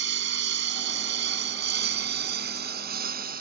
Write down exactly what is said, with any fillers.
(no speech)